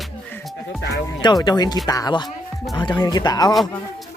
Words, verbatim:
เจ้าเจ้าเห็นกีตาร์ป่ะเจ้าเห็นกีตาร์เอา